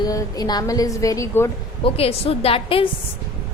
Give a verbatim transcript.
enamel is very good. Okay, so that is